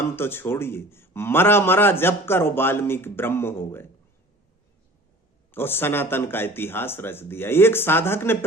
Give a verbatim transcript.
हम तो छोड़िए, मरा मरा जप कर वो वाल्मीकि ब्रह्म हो गए और सनातन का इतिहास रच दिया। एक साधक ने